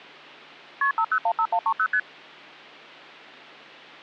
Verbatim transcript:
(no speech)